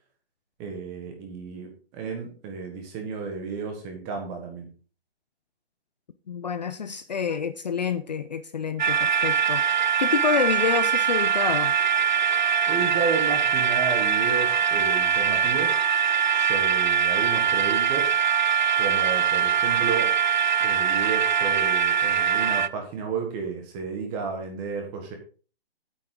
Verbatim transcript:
eh, y en eh, diseño de videos en Canva también. Bueno, eso es eh, excelente, excelente, perfecto. ¿Qué tipo de videos has editado? He editado más que nada videos eh, informativos sobre algunos productos, como por ejemplo eh, videos sobre eh, una página web que se dedica a vender joye-